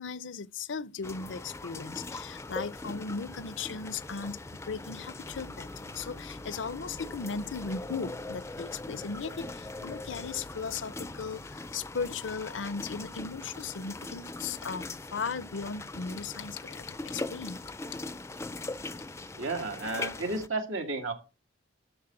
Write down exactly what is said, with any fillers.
recognizes itself during the experience, like forming new connections and breaking habitual patterns. So it's almost like a mental reboot that takes place, and yet it you know, carries philosophical, spiritual, and you know emotional significance uh, far beyond neuroscience could ever explain. Yeah, uh, it is fascinating how